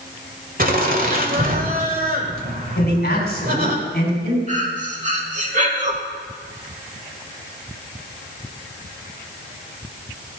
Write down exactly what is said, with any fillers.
The accent and in